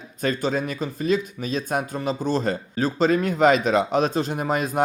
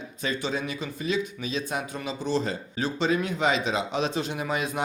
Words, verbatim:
Цей вторинний конфлікт не є центром напруги. Люк переміг Вейдера, але це вже не має значення.